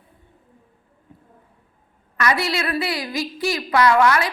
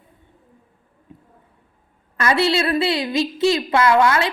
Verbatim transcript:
அதிலிருந்து விக்கி பா வாழை